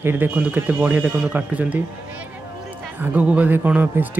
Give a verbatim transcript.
ये देखो केते बढ़िया देखो काटुचंती आगो को बोधे कौन फेस्टिवल